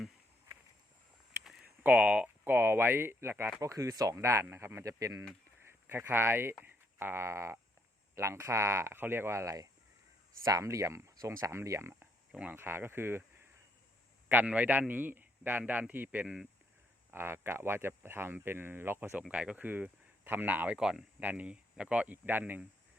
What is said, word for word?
ก่อก่อไว้หลักๆก็คือสองด้านนะครับมันจะเป็นคล้ายๆอ่าหลังคาเขาเรียกว่าอะไรสามเหลี่ยมทรงสามเหลี่ยมทรงหลังคาก็คือกันไว้ด้านนี้ด้านด้านที่เป็นอ่ากะว่าจะทำเป็นล็อกผสมไก่ก็คือทำหนาไว้ก่อนด้านนี้แล้วก็อีกด้านหนึ่ง